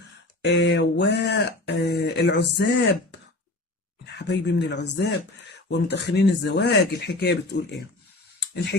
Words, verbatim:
والعزاب حبايبي من العزاب ومتأخرين الزواج، الحكاية بتقول ايه؟ الحكاية